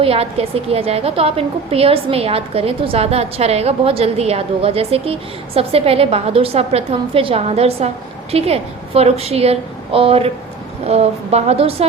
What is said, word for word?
याद कैसे किया जाएगा, तो आप इनको पेयर्स में याद करें तो ज़्यादा अच्छा रहेगा, बहुत जल्दी याद होगा। जैसे कि सबसे पहले बहादुर शाह प्रथम, फिर जहांगीर शाह, ठीक है, फर्रुखशियर और बहादुर शाह